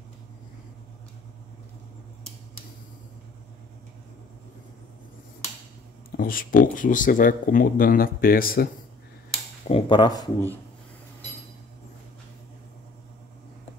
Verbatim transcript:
Aos poucos você vai acomodando a peça com o parafuso.